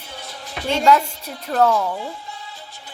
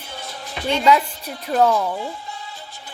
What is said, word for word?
We must troll.